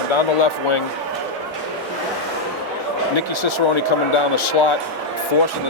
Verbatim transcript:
Down the left wing. Nicky Cicerone coming down the slot, forcing the